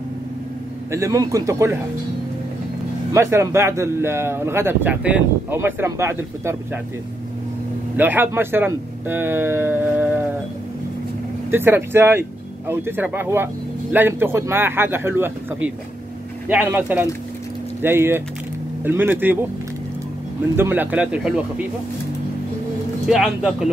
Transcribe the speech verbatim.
اللي ممكن تاكلها مثلا بعد الغداء بساعتين او مثلا بعد الفطار بساعتين. لو حاب مثلا أه تشرب شاي او تشرب قهوه لازم تاخد معاها حاجه حلوه خفيفه، يعني مثلا زي المينيتيبو من ضمن الاكلات الحلوه خفيفه. في عندك